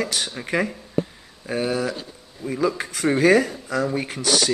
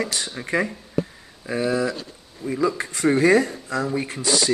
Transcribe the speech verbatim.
Okay, uh, we look through here and we can see